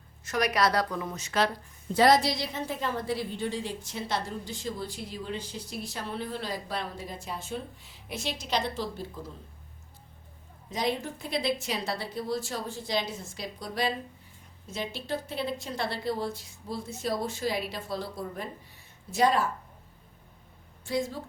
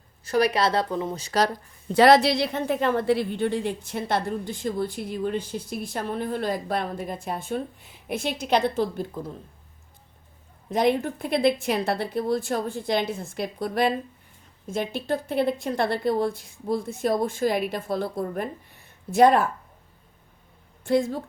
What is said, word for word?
সবাইকে আদাব ও নমস্কার। যারা যে যেখান থেকে আমাদের এই ভিডিওটি দেখছেন তাদের উদ্দেশ্যে বলছি, জীবনের শেষ চিকিৎসা মনে হলো একবার আমাদের কাছে আসুন, এসে একটি কাজের তদবির করুন। যারা ইউটিউব থেকে দেখছেন তাদেরকে বলছি অবশ্যই চ্যানেলটি সাবস্ক্রাইব করবেন। যারা টিকটক থেকে দেখছেন তাদেরকে বলছি বলতেছি অবশ্যই আইডিটা ফলো করবেন। যারা ফেসবুক